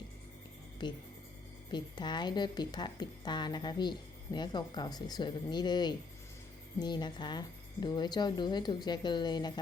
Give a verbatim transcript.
ปิดปิดท้ายด้วยปิดพระปิดตานะคะพี่เนื้อเก่าๆสวยๆแบบนี้เลยนี่นะคะดูให้ชอบดูให้ถูกใจกันเลยนะคะ